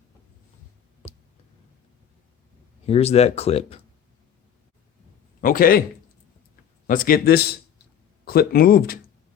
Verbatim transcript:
Here's that clip. Okay, let's get this clip moved.